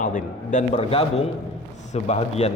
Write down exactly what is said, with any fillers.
dan bergabung sebahagian